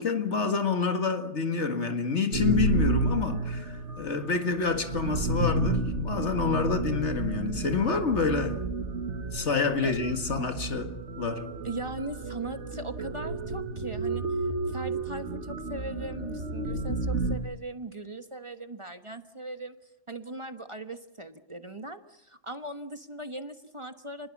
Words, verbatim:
Bazen onları da dinliyorum, yani niçin bilmiyorum ama e, belki bir açıklaması vardır. Bazen onları da dinlerim yani. Senin var mı böyle sayabileceğin sanatçılar? Yani sanatçı o kadar çok ki, hani Ferdi Tayfur çok severim, Müslüm Gürses çok severim, Güllü severim, Bergen severim. Hani bunlar bu arabesk sevdiklerimden. Ama onun dışında yeni nesil sanatçılara